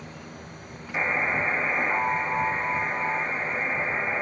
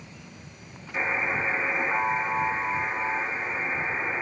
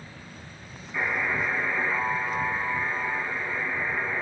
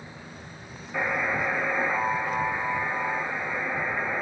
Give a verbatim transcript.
(no speech)